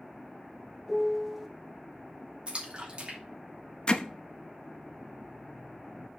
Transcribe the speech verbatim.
(no speech)